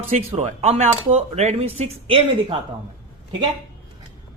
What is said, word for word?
Six pro है। अब मैं आपको Redmi सिक्स ए में दिखाता हूं, ठीक है।